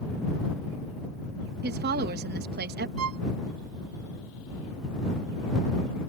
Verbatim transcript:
His followers in this place...